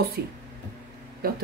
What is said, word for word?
بصي